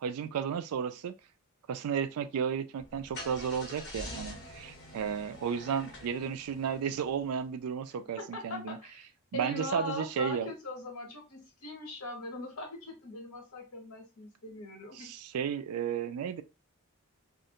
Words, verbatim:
hacim kazanırsa orası kasını eritmek, yağı eritmekten çok daha zor olacak ya. Yani. Ee, o yüzden geri dönüşü neredeyse olmayan bir duruma sokarsın kendini. Bence Eyvah, sadece şey yap. Kötü o zaman. Çok riskliymiş şu an. Ben onu fark ettim. Benim asla kanılarsın istemiyorum. Şey e, neydi?